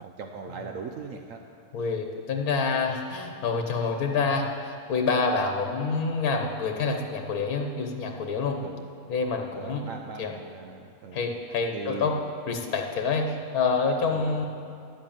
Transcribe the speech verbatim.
Một chồng còn lại là đủ thứ nhạc hết. Ôi, tính ra rồi trời, tính ra ôi, ba bà cũng là một người khá là thích nhạc cổ điển, yêu thích nhạc cổ điển luôn. Nên mình Ờ, cũng ba ba thì mình, ờ, hay hay rất thì tốt, respect thì đấy. Ờ, trong